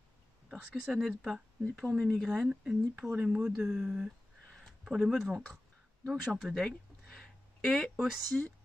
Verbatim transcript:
parce que ça n'aide pas, ni pour mes migraines, ni pour les maux de, pour les maux de ventre. Donc je suis un peu deg. Et aussi